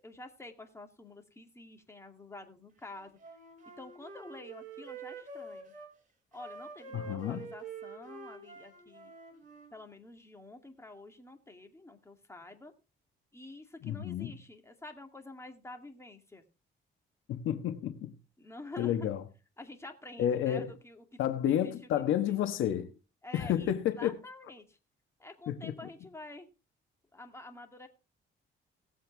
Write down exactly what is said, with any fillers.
eu já sei quais são as súmulas que existem, as usadas no caso. Então, quando eu leio aquilo, eu já estranho. Olha, não teve nenhuma uhum. atualização ali, aqui, pelo menos de ontem para hoje, não teve, não que eu saiba. E isso aqui uhum. não existe, sabe? É uma coisa mais da vivência. Não, que legal. A gente aprende, é, né? Do que, o que tá dentro, tá dentro de você. É, exatamente. É, com o tempo a gente vai amadurecer.